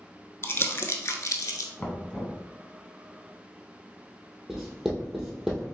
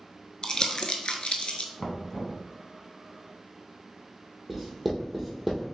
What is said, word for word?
(no speech)